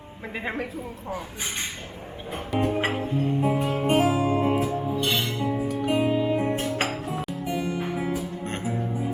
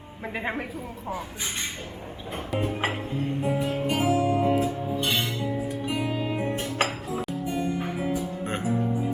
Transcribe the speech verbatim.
มันจะทำให้ชุ่มคอขึ้น